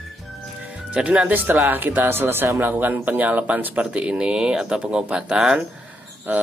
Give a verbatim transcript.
Jadi nanti setelah kita selesai melakukan penyalepan seperti ini atau pengobatan,